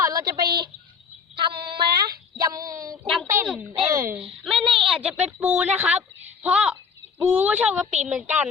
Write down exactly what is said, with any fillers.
เราจะไปทำมานะยำยำเต้นเออไม่แน่อาจจะเป็นปูนะครับเพราะปูก็ชอบกะปิเหมือนกัน